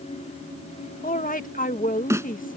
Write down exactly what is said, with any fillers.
All right, I will, Lisa.